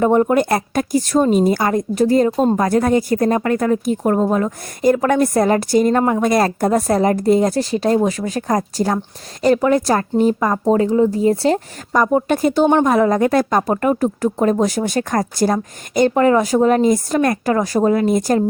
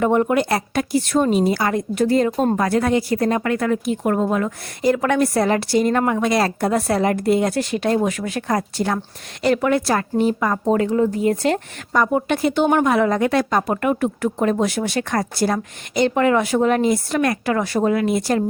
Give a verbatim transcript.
Double করে একটা কিছুও নিনি। আর যদি এরকম বাজে থাকে খেতে না পারি তাহলে কি করব বলো। এরপরে আমি স্যালাড চেয়ে নিলাম, আমাকে এক গাদা স্যালাড দিয়ে গেছে, সেটাই বসে বসে খাচ্ছিলাম। এরপরে চাটনি পাঁপড় এগুলো দিয়েছে, পাঁপড়টা খেতেও আমার ভালো লাগে তাই পাঁপড়টাও টুকটুক করে বসে বসে খাচ্ছিলাম। এরপরে রসগোল্লা নিয়ে এসেছিলাম, একটা রসগোল্লা নিয়েছি আর